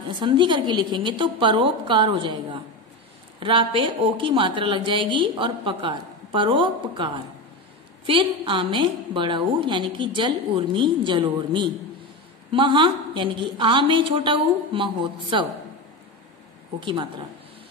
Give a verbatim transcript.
संधि करके लिखेंगे तो परोपकार हो जाएगा। रा पे ओ की मात्रा लग जाएगी और पकार, परोपकार। फिर आ में बड़ा ऊ यानी कि जल उर्मी, जलोर्मी। महा यानी कि आ में छोटा ऊ, महोत्सव, ओ की मात्रा।